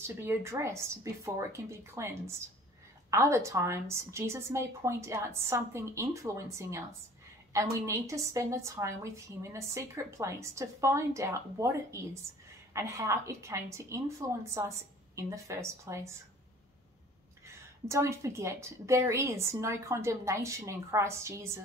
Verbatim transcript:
to be addressed before it can be cleansed. Other times, Jesus may point out something influencing us, and we need to spend the time with him in a secret place to find out what it is and how it came to influence us in the first place. Don't forget, there is no condemnation in Christ Jesus.